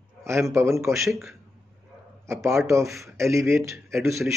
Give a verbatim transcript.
I am Pawan Kaushik, a part of Elevate Edu Solutions.